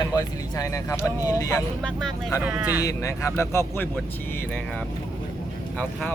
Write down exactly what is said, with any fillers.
บอยสิริชัยนะครับวันนี้เลี้ยงขนมจีนนะครับแล้วก็กล้วยบวชชีนะครับเอาเท่า